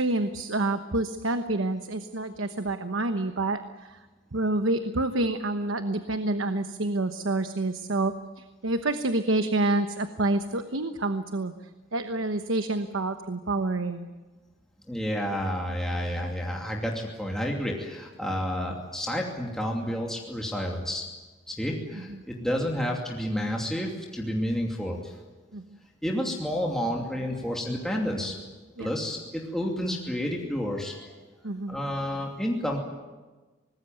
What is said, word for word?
Dreams uh, boost confidence. It's not just about money, but provi- proving I'm not dependent on a single sources. So diversification applies to income too. That realization felt empowering. Yeah, yeah, yeah, yeah. I got your point. I agree. Uh, side income builds resilience. See, it doesn't have to be massive to be meaningful. Even small amount reinforce independence. Yeah. Plus, it opens creative doors. Mhm. Uh, income